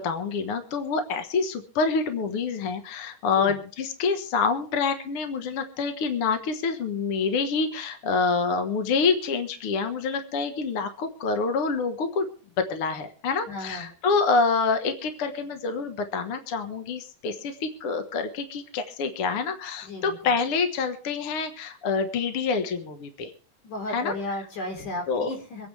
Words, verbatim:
बताऊँगी ना तो वो ऐसी सुपर हिट मूवीज़ हैं अ, जी, जिसके साउंड ट्रैक ने मुझे लगता है कि ना कि सिर्फ मेरे ही अ, मुझे ही चेंज किया, मुझे लगता है कि लाखों करोड़ों लोगों को बदला है, है ना? हाँ, तो अ, एक-एक करके मैं ज़रूर बताना चाहूँगी स्पेसिफिक करके कि कैसे क्या, है ना? जी, तो बिल्कुल। पहले चलते हैं अ, डीडीएलजे मूवी पे, बहुत है ना? बढ़िया चॉइस है तो आपकी।